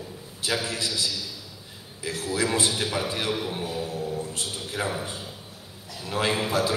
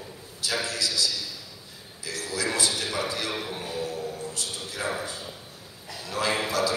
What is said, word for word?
Ya que es así, eh, juguemos este partido como nosotros queramos. No hay un patrón.